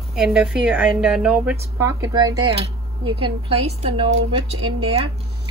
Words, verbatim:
and the few and the Norwich pocket right there. You can place the Norwich in there